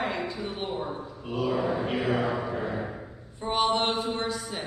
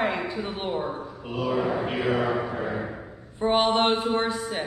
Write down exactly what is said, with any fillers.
Pray to the Lord. The Lord, hear our prayer. For all those who are sick,